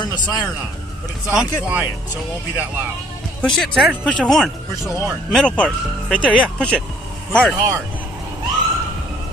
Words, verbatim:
Turn the siren on, but it's on quiet, so it won't be that loud. Push it, Sarge. Push the horn. Push the horn. Middle part. Right there, yeah. Push it. Push hard. It hard.